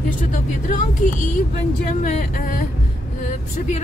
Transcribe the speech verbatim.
jeszcze do Biedronki i będziemy e, e, przebierać